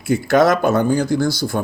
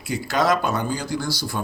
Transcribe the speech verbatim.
que cada panameño tiene en su familia